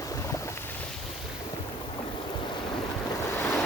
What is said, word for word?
(no speech)